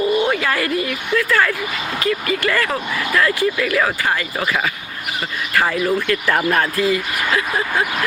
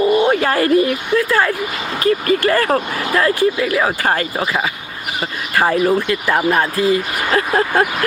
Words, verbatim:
โอ้ยายนี่คือถ่ายคลิปอีกแล้วถ่ายคลิปอีกแล้วถ่ายต่อค่ะถ่ายลงเฮ็ดตามหน้าที่